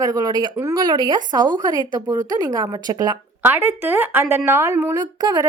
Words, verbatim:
அவர்களுடைய உங்களுடைய சௌகரியத்தை பொறுத்து நீங்க அமைச்சுக்கலாம். அடுத்து அந்த நாள் முழுக்க வர